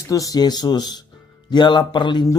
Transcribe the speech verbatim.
Kristus Yesus, dialah perlindungan